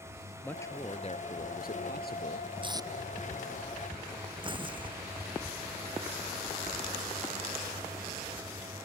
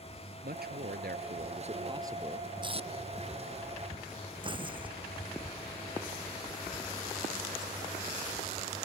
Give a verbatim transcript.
Much more, therefore, was it possible